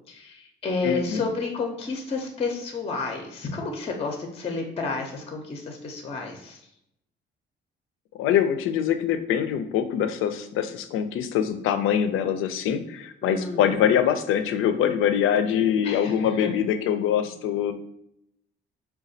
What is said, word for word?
Eh, Uhum. sobre conquistas pessoais, como que você gosta de celebrar essas conquistas pessoais? Olha, eu vou te dizer que depende um pouco dessas dessas conquistas, o tamanho delas, assim, mas pode Hum. variar bastante, viu. Pode variar de alguma bebida que eu gosto